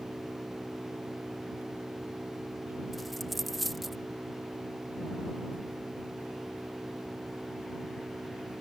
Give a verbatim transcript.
(no speech)